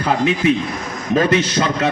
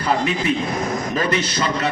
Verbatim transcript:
নীতি মোদী সরকার